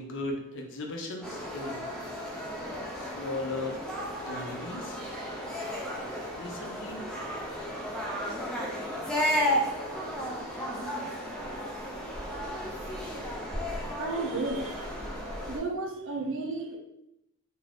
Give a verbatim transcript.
good exhibitions in all of Chinese. There was a really